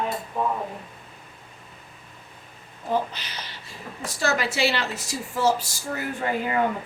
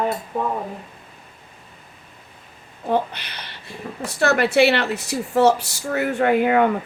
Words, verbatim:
Quality. Well, let's start by taking out these two Phillips screws right here on the